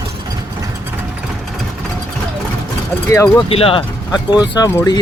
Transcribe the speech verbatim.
ਅੱਗੇ ਆਊਗਾ ਕਿਲਾ, ਆ ਕੋਸਾ ਮੋੜੀ